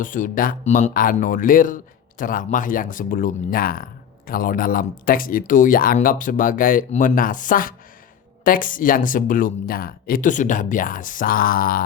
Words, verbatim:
sudah menganulir ceramah yang sebelumnya. Kalau dalam teks itu ya anggap sebagai menasah teks yang sebelumnya. Itu sudah biasa.